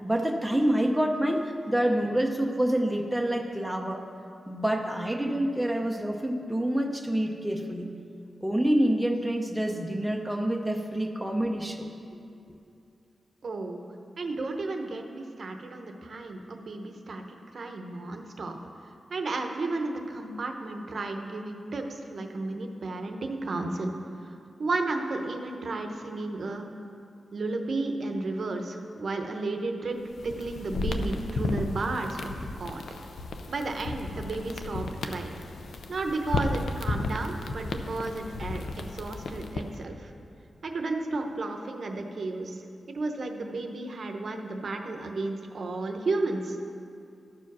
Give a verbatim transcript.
But the time I got mine, the noodle soup was a little like lava. But I didn't care. I was laughing too much to eat carefully. Only in Indian trains does dinner come with a free comedy show. Oh, and don't even get me started on the time a baby started crying non-stop and everyone in the compartment tried giving tips like a mini parenting council. One uncle even tried singing a lullaby in reverse while a lady tried tickling the baby through the bars of the cot. By the end, the baby stopped crying. Not because it calmed down, but because it had exhausted itself. I couldn't stop laughing at the chaos. It was like the baby had won the battle against all humans.